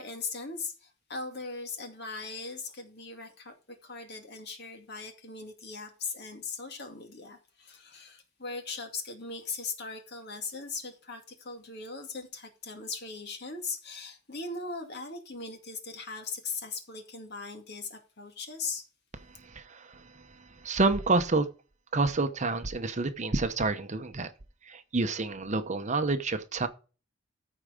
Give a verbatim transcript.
For instance, elders' advice could be rec- recorded and shared via community apps and social media. Workshops could mix historical lessons with practical drills and tech demonstrations. Do you know of any communities that have successfully combined these approaches? Some coastal, coastal towns in the Philippines have started doing that, using local knowledge of